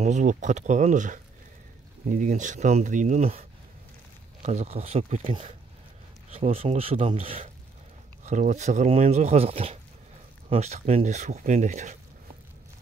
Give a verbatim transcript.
Мұз болып қатып қойған уже. Не деген шыдамды деймін, но қазаққа ұқсап кеткен. Шылаушынға шыдамды. Қырып атса қырылмаймыз ғой қазақтар. Аштықпен де, суықпен де айтар.